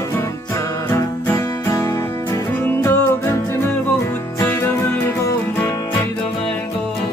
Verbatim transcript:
멈춰라. 운도 감지 말고 웃지도 말고